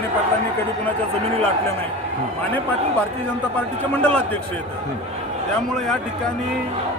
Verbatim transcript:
माने पाटलांनी कधी कुणाच्या जमिनी लाटल्या नाही. माने पाटील भारतीय जनता पार्टीचे मंडलाध्यक्ष आहेत. त्यामुळे या ठिकाणी